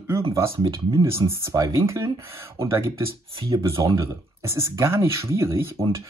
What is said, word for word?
irgendwas mit mindestens zwei Winkeln und da gibt es vier besondere. Es ist gar nicht schwierig und